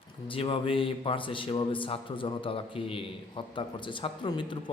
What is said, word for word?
যেভাবে পারছে সেভাবে ছাত্র জনতা তাকে হত্যা করছে। ছাত্র মৃত্যুর